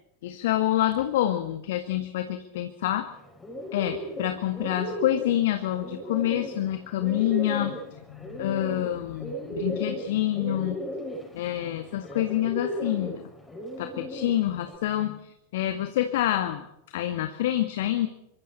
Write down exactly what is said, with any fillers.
Isso é o lado bom, o que a gente vai ter que pensar é para comprar as coisinhas logo de começo, né, caminha, hã, brinquedinho, eh, essas coisinhas assim, tapetinho, ração. Eh, você tá aí na frente aí?